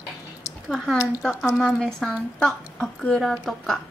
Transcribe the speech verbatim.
ご飯とお豆さんとオクラとか